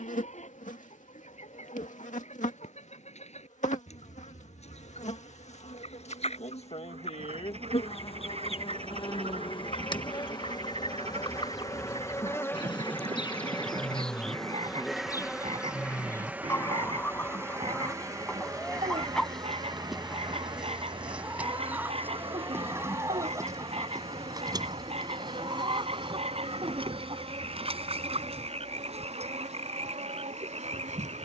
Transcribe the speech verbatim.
Next frame here.